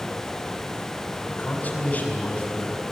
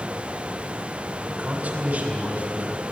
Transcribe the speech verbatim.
Contemplation.